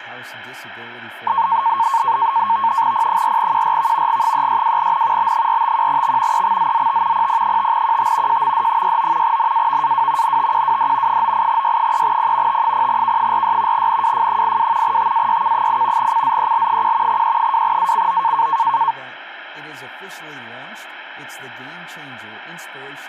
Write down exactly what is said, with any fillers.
House and Disability Forum. That was so amazing. It's also fantastic to see your podcast reaching so many people nationally to celebrate the fiftieth anniversary of the Rehab Act. So proud of all you've been able to accomplish over there with the show. Congratulations. Keep up the great work. I also wanted to let you know that it is officially launched. It's the Game Changer Inspiration